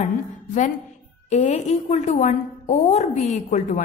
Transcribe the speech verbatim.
when A equal to one or B equal to one.